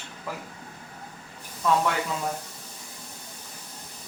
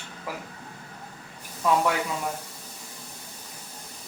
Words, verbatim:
Combo एक number.